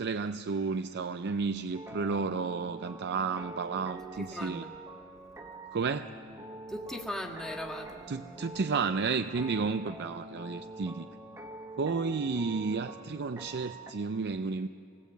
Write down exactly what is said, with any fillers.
le canzoni, stavano i miei amici, che pure loro cantavamo, parlavamo tutti insieme. Com'è? Tutti fan eravate. Tu, tutti fan, eh? Quindi comunque abbiamo, siamo divertiti. Poi altri concerti non mi vengono in